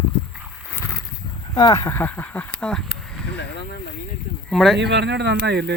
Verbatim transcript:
നമ്മളെ നീ പറഞ്ഞോട് നന്നായില്ലേ?